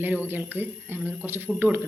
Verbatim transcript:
എല്ലാ രോഗികൾക്ക് നമ്മൾ കുറച്ച് ഫുഡ് കൊടുക്കണം.